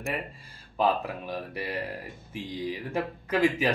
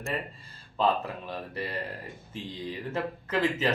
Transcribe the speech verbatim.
അതിന്റെ പാത്രങ്ങൾ, അതിന്റെ തീ, ഇതിന്റെ ഒക്കെ വ്യത്യാസം